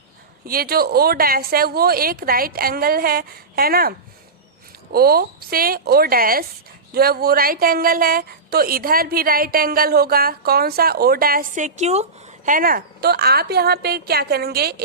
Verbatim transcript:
ये जो O dash है वो एक राइट एंगल है, है ना। ओ से ओ डैश जो है वो राइट एंगल है, तो इधर भी राइट एंगल होगा। कौन सा? ओ डैश से क्यू, है ना। तो आप यहाँ पे क्या करेंगे,